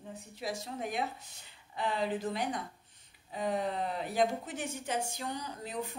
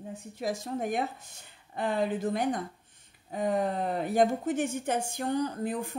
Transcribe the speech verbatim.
la situation d'ailleurs, euh, le domaine. Euh, il y a beaucoup d'hésitation, mais au fond,